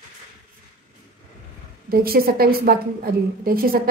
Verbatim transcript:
एकशे सत्तावीस बाकी आली एकशे सत्तावीस